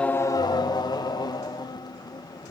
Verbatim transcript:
(no speech)